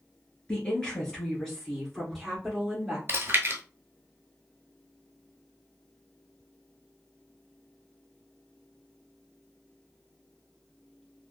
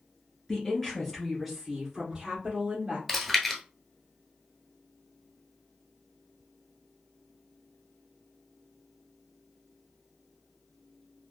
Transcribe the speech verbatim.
The interest we receive from capital investment.